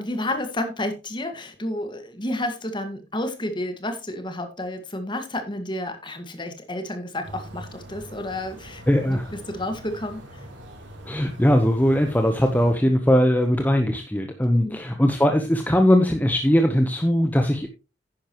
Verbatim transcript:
Wie war das dann bei dir? Du wie hast du dann ausgewählt, was du überhaupt da jetzt so machst? Hat man dir haben vielleicht Eltern gesagt: „Ach, mach doch das“, oder wie Ja. bist du drauf gekommen? Ja, so so in etwa. Das hat da auf jeden Fall, äh, mit reingespielt. Ähm, Mhm. und zwar es es kam so 'n bisschen erschwerend hinzu, dass ich